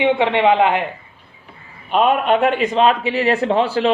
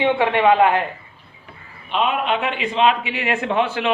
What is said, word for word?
करने वाला है। और अगर इस बात के लिए जैसे बहुत से लोग